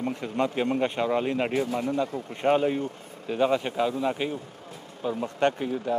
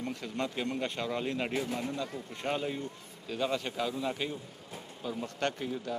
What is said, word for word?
موږ خدمت کې موږ شاورالي نه ډېر مننه کوو، خوشحاله یو چې دغسې کارونه کوي، پرمختګ کوي.